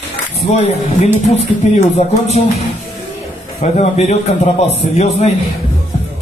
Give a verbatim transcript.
Свой лилипутский период закончил, поэтому берет контрабас серьезный.